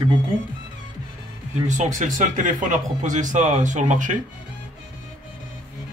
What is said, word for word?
C'est beaucoup. Il me semble que c'est le seul téléphone à proposer ça sur le marché.